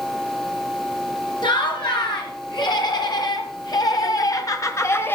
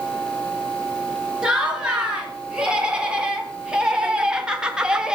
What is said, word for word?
(no speech)